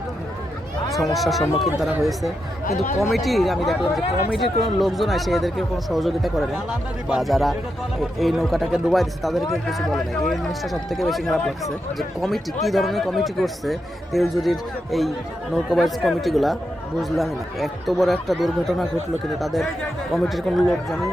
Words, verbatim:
সমস্যার সম্মুখীন তারা হয়েছে। কিন্তু কমিটির আমি দেখলাম যে কমিটির কোনো লোকজন আসে এদেরকে কোনো সহযোগিতা করে না, বা যারা এই নৌকাটাকে ডুবাই দিচ্ছে তাদেরকে কিছু বলে না। এই জিনিসটা সব থেকে বেশি খারাপ লাগছে যে কমিটি কী ধরনের কমিটি করছে তেলজুরির এই নৌকাবাজ কমিটিগুলা বুঝলামই না। এত বড় একটা দুর্ঘটনা ঘটলো কিন্তু তাদের কমিটির কোনো লোকজন